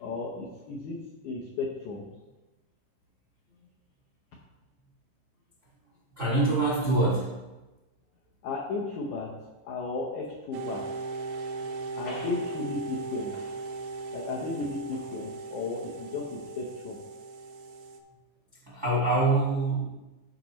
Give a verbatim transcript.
or is, is it a spectrum? Can introverts do what? Are introverts or extroverts, are they truly different? Like, are they really different, or is it just a spectrum? How, how